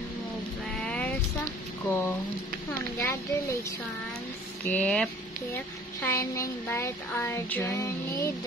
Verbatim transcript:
Conversa com familiar relations kept kept shining bright our journey.